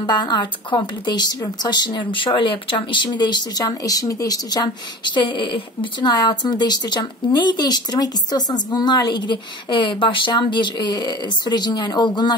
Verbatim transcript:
Ben artık komple değiştiriyorum, taşınıyorum, şöyle yapacağım, işimi değiştireceğim, eşimi değiştireceğim, işte bütün hayatımı değiştireceğim. Neyi değiştirmek istiyorsanız bunlarla ilgili başlayan bir sürecin, yani olgunlaşması